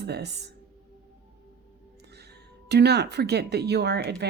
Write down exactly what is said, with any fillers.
this. Do not forget that you are advanced.